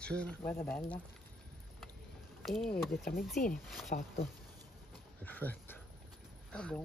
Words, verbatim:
C'era. Guarda bella. E dei tramezzini fatto. Perfetto.